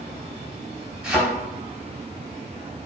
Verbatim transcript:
(no speech)